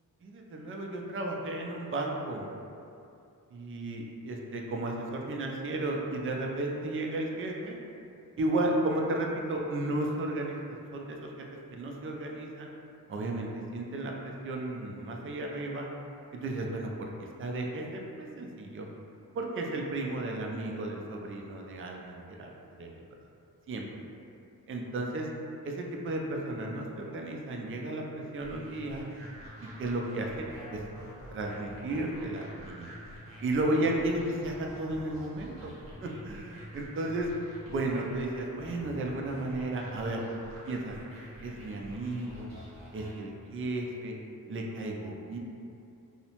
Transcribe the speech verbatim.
Sí, desde luego, yo trabajé en un banco y, este, como asesor financiero, y de repente llega el jefe, igual, como te repito, no se organizan, son de esos jefes que no se organizan, obviamente sienten la presión más allá arriba, y tú dices: "Bueno, ¿por qué está de jefe?". Pues sencillo, porque es el primo del amigo, del sobrino, de alguien que era crédito, siempre. Entonces, ese tipo de personas no se organizan, llega la presión un día, y que lo que hacen es transmitírtela a ti, y luego ya quieren que se haga todo en el momento. Entonces, bueno, tú dices: "Bueno, de alguna manera", a ver, piensas: "Es mi amigo, es el jefe, le caigo bien".